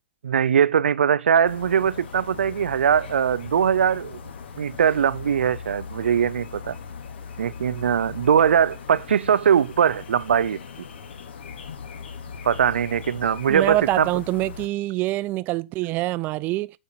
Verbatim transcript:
नहीं, ये तो नहीं पता, शायद मुझे बस इतना पता है कि हज़ार अ, दो हज़ार मीटर लंबी है शायद, मुझे ये नहीं पता। लेकिन दो हज़ार पच्चीस सौ से ऊपर है लंबाई इसकी। पता नहीं, लेकिन मुझे मैं बस इतना बताता हूँ प तुम्हें कि ये निकलती है हमारी